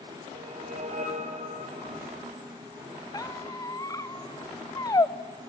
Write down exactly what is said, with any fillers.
(no speech)